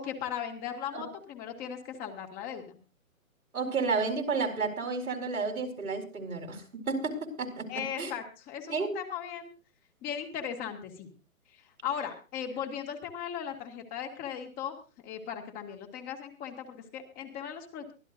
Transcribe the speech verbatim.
que para vender la moto primero tienes que saldar la deuda. O que la vendo y con la plata voy saldo la deuda y después la despignoro. Exacto, eso es un tema bien, bien interesante, sí. Ahora, eh, volviendo al tema de, lo de la tarjeta de crédito, eh, para que también lo tengas en cuenta, porque es que en tema de los productos